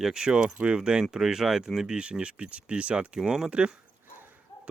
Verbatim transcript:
Якщо ви в день проїжджаєте не більше ніж п'ятдесят кілометрів,